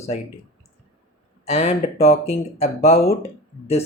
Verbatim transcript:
society. And talking about this